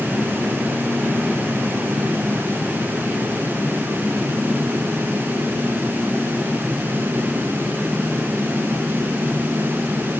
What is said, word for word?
(no speech)